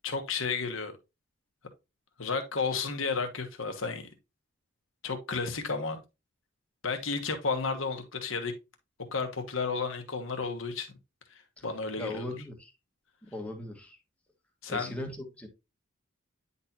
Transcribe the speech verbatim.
çok şey geliyor. Rock olsun diye rock yapıyorlar. Sen çok klasik ama belki ilk yapanlardan oldukları şey ya da ilk- o kadar popüler olan ilk onlar olduğu için bana öyle Ya geliyordur. olabilir. Olabilir. Sen Eskiden çok